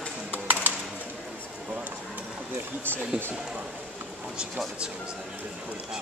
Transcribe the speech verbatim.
Yeah, you'd say you've got the tools then.